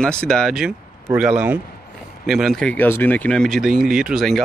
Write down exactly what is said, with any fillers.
na cidade por galão. Lembrando que a gasolina aqui não é medida em litros, é em galão.